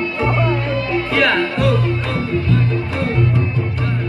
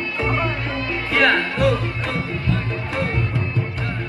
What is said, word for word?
Yeah. Oh.